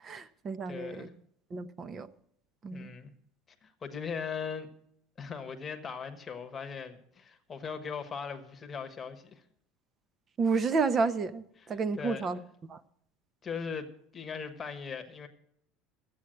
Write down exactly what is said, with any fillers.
分享给对，你的朋友。嗯，嗯，我今天我今天打完球，发现我朋友给我发了五十条消息，五十条消息在跟你吐槽对，是吧？就是应该是半夜，因为